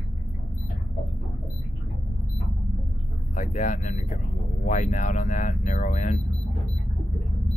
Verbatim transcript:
like that, and then you can widen out on that, narrow in.